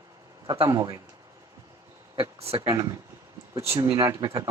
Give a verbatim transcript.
ख़त्म हो गई एक सेकंड में, कुछ मिनट में ख़त्म।